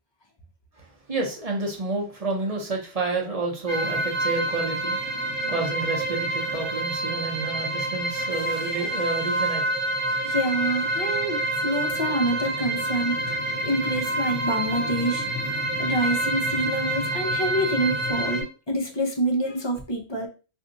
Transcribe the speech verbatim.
Yes, and the smoke from you know such fire also affects air quality, causing respiratory problems even in uh, distance uh, rela- uh, region. I think. Yeah, and floods are another concern in places like Bangladesh. Rising sea levels and heavy rainfall displace millions of people.